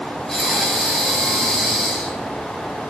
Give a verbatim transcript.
(no speech)